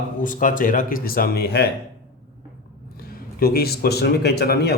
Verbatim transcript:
उसका चेहरा किस दिशा में है, क्योंकि इस क्वेश्चन में कहीं चला नहीं है,